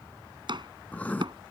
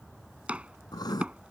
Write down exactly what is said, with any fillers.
(no speech)